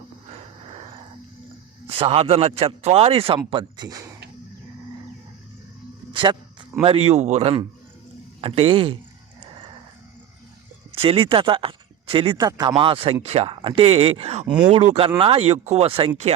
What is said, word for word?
సాధన చత్వారి సంపత్తి. చత్ మరియు వరన్ అంటే చలిత చలిత తమా సంఖ్య అంటే మూడు కన్నా ఎక్కువ సంఖ్య